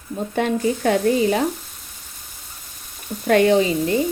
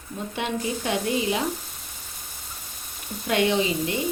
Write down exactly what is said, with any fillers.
మొత్తానికి కర్రీ ఇలా ఫ్రై అయింది.